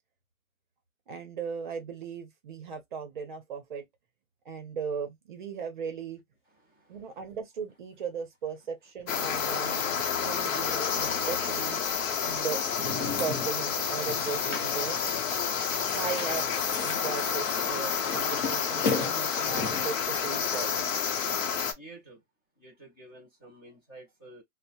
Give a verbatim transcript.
And uh, I believe we have talked enough of it. And uh, we have really, you know, understood each other's perception on uh, human behavior, especially in the sorting or reporting work. I have enjoyed this uh, conversation with you, and I hope to do it. You too. You too given some insightful